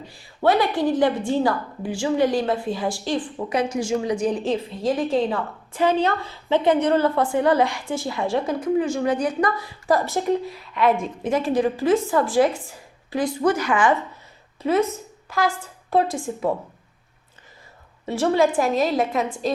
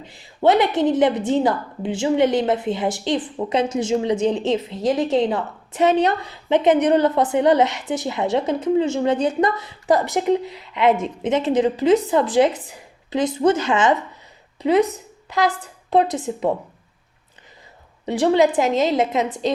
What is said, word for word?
ولكن الا بدينا بالجمله اللي ما فيهاش اف وكانت الجمله ديال اف هي اللي كاينه الثانيه ما كنديروا لا فاصله لا حتى شي حاجه كنكملوا الجمله ديالنا بشكل عادي. اذا كنديروا plus subject plus would have plus past participle. الجمله الثانيه الا كانت